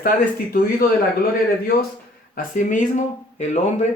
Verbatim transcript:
está destituido de la gloria de Dios. Asimismo, el hombre